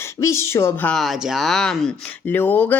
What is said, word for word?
വിശ്വഭാജാം ലോക